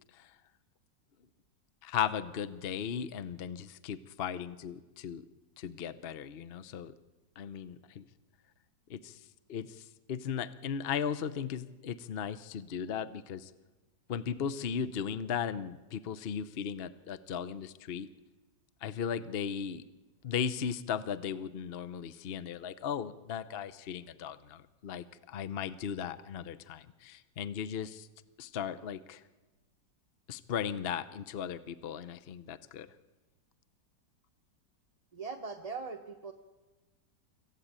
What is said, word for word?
have a good day and then just keep fighting to to to get better, you know. So I mean, I, it's it's it's not, and I also think it's it's nice to do that, because when people see you doing that and people see you feeding a, a dog in the street, I feel like they they see stuff that they wouldn't normally see, and they're like, oh, that guy's feeding a dog now, like I might do that another time. And you just start like spreading that into other people, and I think that's good. Yeah, but there are people